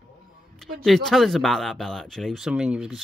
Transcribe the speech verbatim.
Yeah, tell us about that, Belle, actually. Something you was